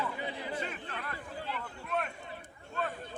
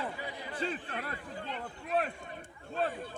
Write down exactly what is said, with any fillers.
Чик, грати футбол, хтось, ходиш.